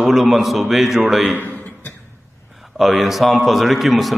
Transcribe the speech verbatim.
ولو منصوبې جوړي او انسان په زړه کې